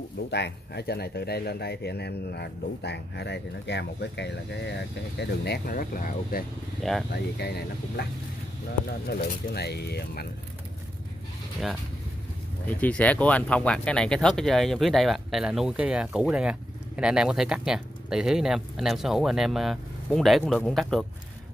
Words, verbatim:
đủ tàn. Ở trên này từ đây lên đây thì anh em là đủ tàn. Ở đây thì nó ra một cái cây là cái cái cái đường nét nó rất là ok. Dạ. Tại vì cây này nó cũng lắc, nó nó, nó lượng chỗ này mạnh. Dạ. Thì chia sẻ của anh Phong, cái này cái thớt ở phía đây bạn, đây là nuôi cái cũ đây nha. Cái này anh em có thể cắt nha, tùy thiếu anh em, anh em sở hữu anh em muốn để cũng được, muốn cắt được.